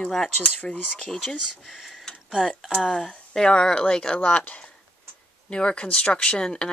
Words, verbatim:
latches for these cages, but uh, they are like a lot newer construction, and